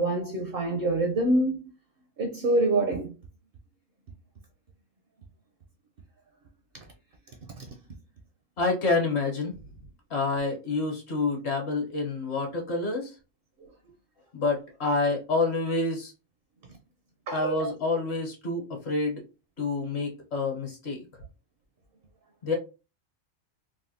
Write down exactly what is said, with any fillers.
Once you find your rhythm, it's so rewarding. I can imagine. I used to dabble in watercolors, but I always I was always too afraid to make a mistake. They